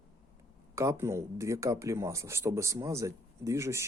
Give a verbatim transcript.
Капнул две капли масла, чтобы смазать движущие